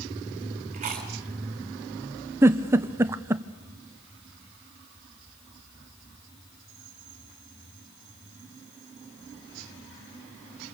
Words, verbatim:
(no speech)